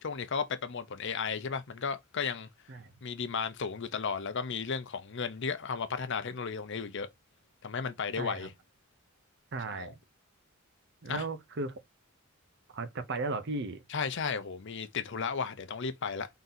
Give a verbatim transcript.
ช่วงนี้เขาก็ไปประมวลผล เอ ไอ ใช่ป่ะมันก็ก็ยังมีดีมานด์สูงอยู่ตลอดแล้วก็มีเรื่องของเงินที่เอามาพัฒนาเทคโนโลยีตรงนี้อยู่เยอะทำให้มันไปได้ไวใช่แล้วคือขอจะไปแล้วเหรอพี่ใช่ใช่โหมีติดธุระว่ะเดี๋ยวต้องรีบไปละ